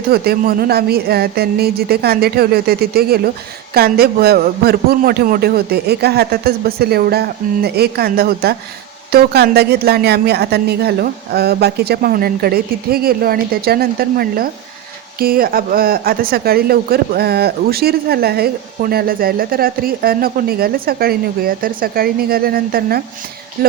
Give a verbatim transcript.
होते म्हणून आम्ही त्यांनी जिथे कांदे ठेवले होते तिथे गेलो. कांदे भ भरपूर मोठे मोठे होते, एका हातातच बसेल एवढा एक कांदा होता. तो कांदा घेतला आणि आम्ही आता निघालो बाकीच्या पाहुण्यांकडे. तिथे गेलो आणि त्याच्यानंतर म्हणलं की आता सकाळी लवकर उशीर झाला आहे पुण्याला जायला, तर रात्री नको निघायला, सकाळी निघूया. तर सकाळी निघाल्यानंतर ना